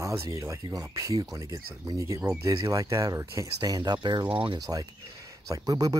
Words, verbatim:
nauseated, like you're gonna puke when it gets when you get real dizzy like that, or can't stand up there long. It's like it's like boo boo boo.